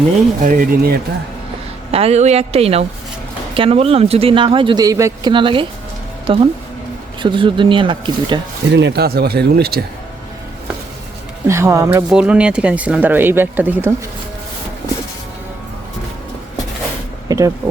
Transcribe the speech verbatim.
নেই আর এডি নেই এটা আগে ওই একটাই নাও কেন বললাম যদি না হয় যদি এই ব্যাগ কেনা লাগে তখন শুধু শুধু নিয়ে লাকি দুইটা এর নেটা আছে বাসায় উনিশটা হ্যাঁ আমরা বললো নিয়ে থেকে আনিছিলাম দাঁড়াও এই ব্যাগটা দেখি তো এটা